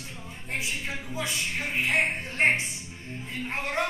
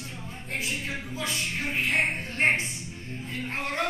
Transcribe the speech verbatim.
If she can wash her hair, legs in our own